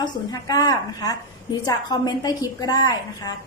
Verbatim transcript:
ศูนย์ห้าเก้านะคะหรือจะคอมเมนต์ใต้คลิปก็ได้นะคะ